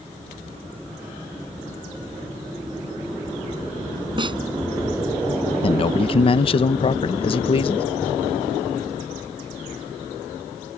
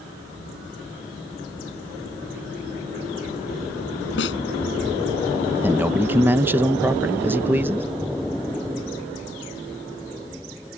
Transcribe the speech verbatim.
And nobody can manage his own property as he pleases?